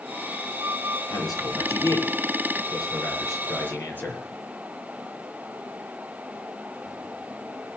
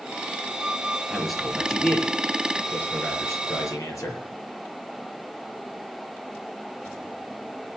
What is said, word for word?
I was told that you did, was the rather surprising answer.